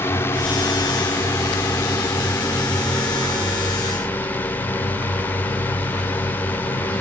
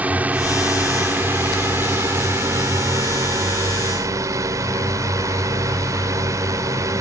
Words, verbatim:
(no speech)